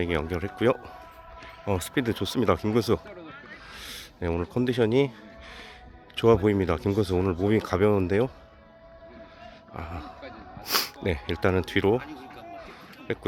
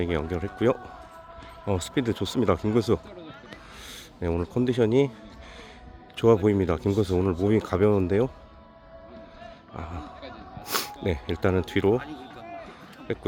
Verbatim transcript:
연결했고요. 어, 스피드 좋습니다. 김근수. 네, 오늘 컨디션이 좋아 보입니다. 김근수 오늘 몸이 가벼운데요. 아, 네, 일단은 뒤로